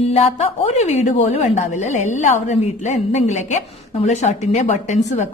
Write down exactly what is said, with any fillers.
ഇല്ലാത്ത ഒരു വീട് പോലും ഉണ്ടാവില്ല അല്ലെ. എല്ലാവരുടെയും വീട്ടിൽ എന്തെങ്കിലുമൊക്കെ നമ്മൾ ഷർട്ടിന്റെ ബട്ടൺസ് വെക്കും.